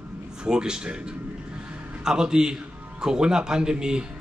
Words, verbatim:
vorgestellt. Aber die Corona-Pandemie